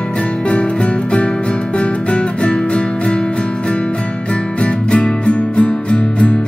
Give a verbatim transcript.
(no speech)